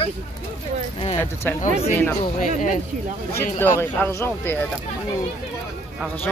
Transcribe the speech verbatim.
هذا تاع الكوزينه جيل دوري ارجونتي هذا